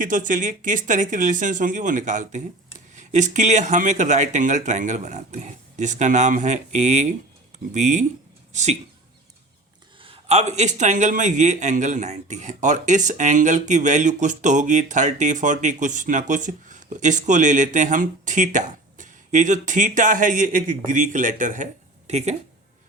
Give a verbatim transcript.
तो चलिए किस तरह के रिलेशंस होंगी वो निकालते हैं। इसके लिए हम एक राइट एंगल ट्रायंगल बनाते हैं जिसका नाम है ए बी सी। अब इस ट्रायंगल में ये एंगल नाइन्टी है और इस एंगल की वैल्यू कुछ तो होगी, थर्टी फोर्टी कुछ ना कुछ, तो इसको ले लेते हैं हम थीटा। ये जो थीटा है ये एक ग्रीक लेटर है, ठीक है,